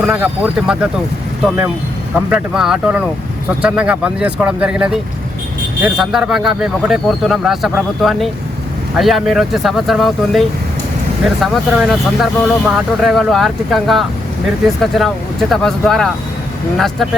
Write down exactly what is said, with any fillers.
పూర్ణంగా పూర్తి మద్దతుతో మేము కంప్లీట్ మా ఆటోలను స్వచ్ఛందంగా బంద్ చేసుకోవడం జరిగినది. దీని సందర్భంగా మేము ఒకటే కోరుతున్నాం రాష్ట్ర ప్రభుత్వాన్ని, అయ్యా మీరు వచ్చి సంవత్సరం అవుతుంది, మీరు సంవత్సరమైన సందర్భంలో మా ఆటో డ్రైవర్లు ఆర్థికంగా మీరు తీసుకొచ్చిన ఉచిత బస్సు ద్వారా నష్టపోయి